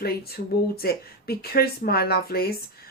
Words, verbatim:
softly towards it, because, my lovelies,